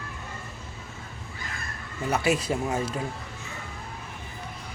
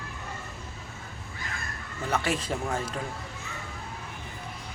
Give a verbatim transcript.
Malaki siya mga idol.